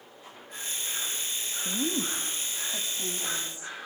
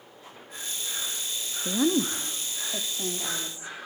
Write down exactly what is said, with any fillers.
Ayan. First thing is